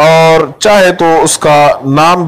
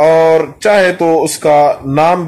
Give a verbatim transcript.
और चाहे तो उसका नाम